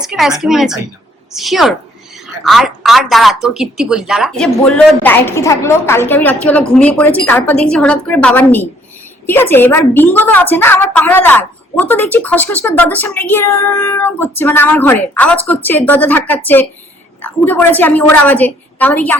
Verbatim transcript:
Ice cream ice cream এনেছি sure. আর আর দাঁড়া তোর কীর্তি বলি, দাঁড়া। এই যে বললো ডায়েট কি থাকলো, কালকে আমি রাত্রিবেলা ঘুমিয়ে পড়েছি, তারপর দেখছি হঠাৎ করে বাবার নেই, ঠিক আছে। এবার বিঙ্গো তো আছে না আমার পাহারাদার, ও তো দেখছি খসখস করে দরজার সামনে গিয়ে করছে, মানে আমার ঘরের আওয়াজ করছে, দরজা ধাক্কাচ্ছে, উঠে পড়েছি আমি ওর আওয়াজে। তারপরে কি